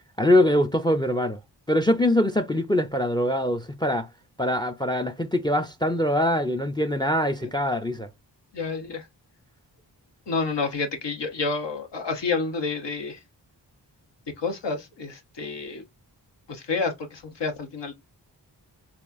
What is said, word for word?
A mí lo que me gustó fue mi hermano. Pero yo pienso que esa película es para drogados, es para, para, para la gente que va tan drogada que no entiende nada y se caga de risa. Ya, ya. No, no, no, fíjate que yo, yo a- así hablando de, de, de cosas, este, pues feas, porque son feas al final.